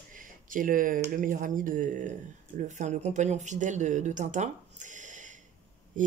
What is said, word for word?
qui est le, le meilleur ami, de, le, enfin, le compagnon fidèle de, de Tintin. Et